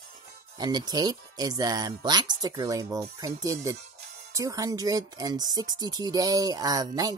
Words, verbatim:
And the tape is a black sticker label printed the two hundred sixty-second day of nineteen